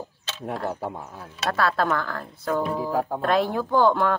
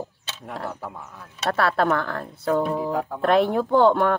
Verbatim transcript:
natatamaan. Natatamaan. So, try nyo po mga